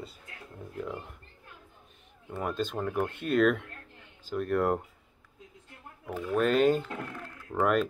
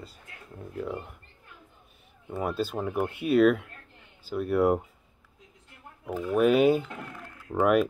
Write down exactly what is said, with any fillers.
There we go. We want this one to go here. So we go away, right,